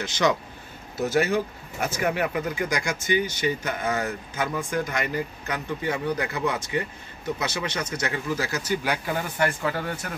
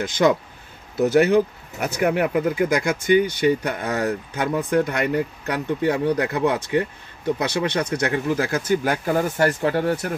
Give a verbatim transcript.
সব। তো যাই হোক, আজকে আমি আপনাদেরকে দেখাচ্ছি সেই থার্মাল সেট, হাইনেক, কানটুপি আমিও দেখাবো আজকে। তো পাশাপাশি আজকে জ্যাকেটগুলো দেখাচ্ছি। ব্ল্যাক কালারের সাইজ কটা রয়েছে?